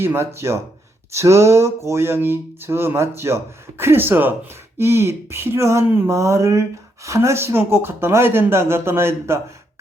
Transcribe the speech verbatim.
맞죠? 저 고양이 저 맞죠? 그래서 이 필요한 말을 하나씩은 꼭 갖다 놔야 된다, 안 갖다 놔야 된다.